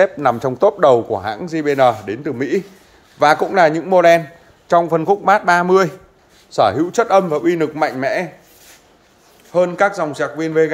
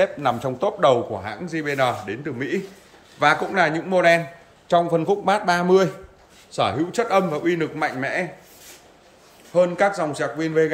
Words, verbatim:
nằm trong top đầu của hãng giê bê en đến từ Mỹ và cũng là những model trong phân khúc mát ba mươi, sở hữu chất âm và uy lực mạnh mẽ hơn các dòng sạc Winvega